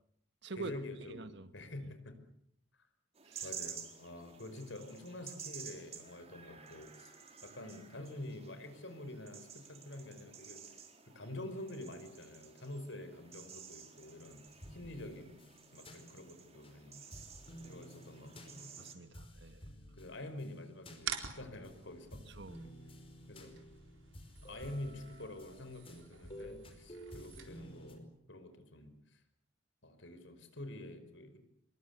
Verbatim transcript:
최고의 감독이긴 대전이었죠. 하죠. 네. 맞아요. 아, 그거 진짜 엄청난 스케일의 영화였던 것 같고, 약간 단순히 막 액션물이나 스펙타클한 게 아니라 되게 그 감정선들이 많이 있잖아요. 타노스의 감정선도 있고, 이런 심리적인 막 그런 것들도 많이 들어가 있었던 것 같고. 맞습니다. 네. 그 아이언맨이 마지막에 죽잖아요, 거기서. 그렇죠. 그래서 아이언맨이 죽을 거라고 생각도 못했는데, 그렇게 되는 거, 그런 것도 좀 아, 되게 좀 스토리에 좀